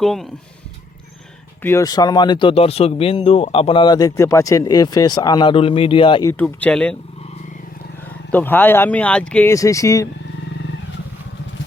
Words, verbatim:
আলাইকুম প্রিয় সম্মানিত দর্শকবৃন্দু, আপনারা দেখতে পাচ্ছেন F S Anarul media YouTube channel. তো ভাই আমি আজকে এসেছি